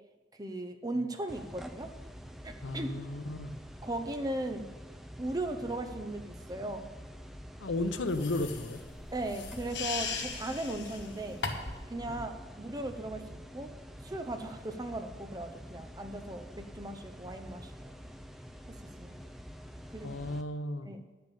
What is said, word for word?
그 온천이 있거든요. 거기는 무료로 들어갈 수 있는 게 있어요. 아, 온천을 무료로 들어가요? 네, 그래서 작은 온천인데 그냥 무료로 들어갈 수 있고 술 가져가도 상관없고 그래가지고 그냥 앉아서 맥주 마시고 와인 마시고 할 수 있어요. 아. 네.